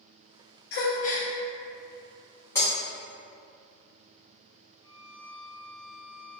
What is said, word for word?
(no speech)